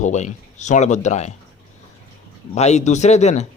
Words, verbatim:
हो गई स्वर्ण मुद्राएं। भाई दूसरे दिन